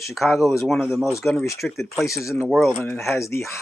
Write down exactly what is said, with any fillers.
Chicago is one of the most gun-restricted places in the world, and it has the